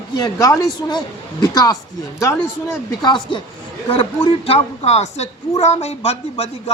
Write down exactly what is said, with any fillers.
किए, गाली सुने विकास किए, गाली सुने विकास किए। कर्पूरी ठाकुर का से पूरा नहीं भद्दी भद्दी